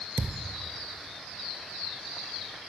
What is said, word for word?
(no speech)